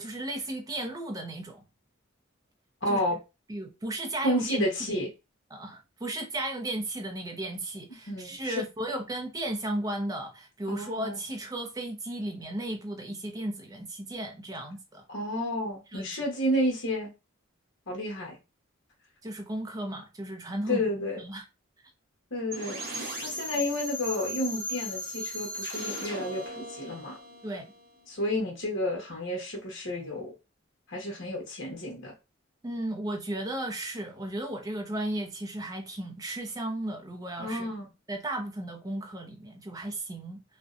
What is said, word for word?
就是类似于电路的那种，哦，比如不是家用空气的电器气，啊，不是家用电器的那个电器，嗯，是是，所有跟电相关的，比如说哦汽车、飞机里面内部的一些电子元器件这样子的哦，你设计，设计那些，好厉害。就是工科嘛，就是传统对对对。工科嘛。对对对，那现在因为那个用电的汽车不是越越来越普及了嘛，对，所以你这个行业是不是有，还是很有前景的？嗯，我觉得是，我觉得我这个专业其实还挺吃香的，如果要是嗯，在大部分的工科里面就还行。